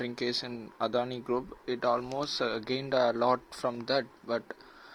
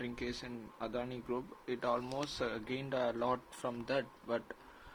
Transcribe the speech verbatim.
in case in Adani Group, it almost uh, gained a lot from that, but